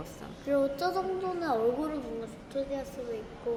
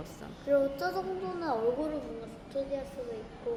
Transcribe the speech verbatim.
요 저 정도는 얼굴을 보면 주특기할 수도 있고